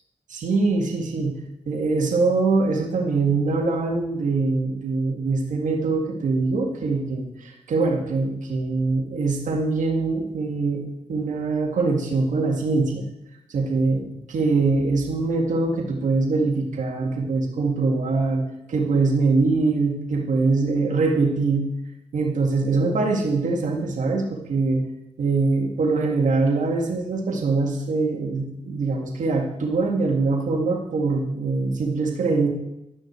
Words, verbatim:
Sí, sí, sí. Eh, Eso, eso también hablaban de, de- de este método que te digo, que, que, que bueno, que, que es también eh, una conexión con la ciencia. O sea, que, que es un método que tú puedes verificar, que puedes comprobar, que puedes medir, que puedes eh, repetir. Entonces, eso me pareció interesante, ¿sabes? Porque eh, por lo general, a veces las personas, eh, digamos que actúan de alguna forma por eh, simples creencias